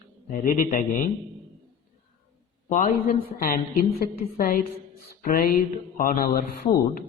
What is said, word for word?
I read it again. Poisons and insecticides sprayed on our food